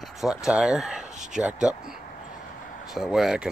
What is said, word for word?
Flat tire, it's jacked up, so that way I can